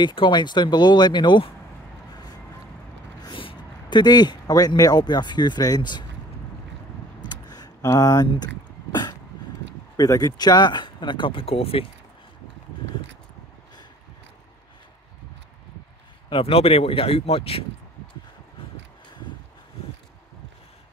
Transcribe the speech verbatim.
Comments down below, let me know. Today I went and met up with a few friends and we had a good chat and a cup of coffee. And I've not been able to get out much.